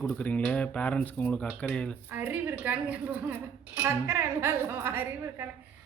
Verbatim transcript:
கொடுக்குறீங்களே பேரண்ட்ஸ்க்கு உங்களுக்கு அக்கறை அறிவு இருக்கான்னு கேட்பாங்க. அக்கறை எல்லாம் இல்லை, அறிவு இருக்கான்னு